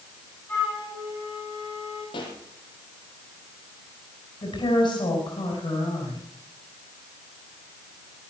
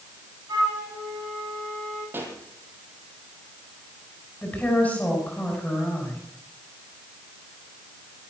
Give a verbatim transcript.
The parasol caught her eye.